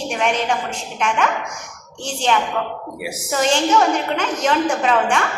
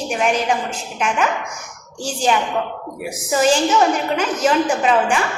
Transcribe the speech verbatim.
இந்த வேலையெல்லாம் முடிச்சுக்கிட்டாதான் ஈஸியாக இருக்கும். ஸோ எங்கே வந்திருக்குன்னா யோன் தப்ராவ் தான்.